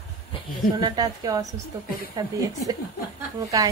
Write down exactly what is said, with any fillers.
সোনাটা আজকে অসুস্থ, পরীক্ষা দিয়েছে।